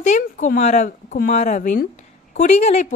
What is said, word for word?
குமார குமாரவின் குடிகளை